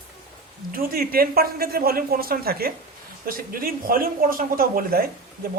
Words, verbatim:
যদি ten percent ক্ষেত্রে volume constant থাকে, তো যদি ভলিউম কনস্ট্যান্ট কোথাও বলে দেয় যে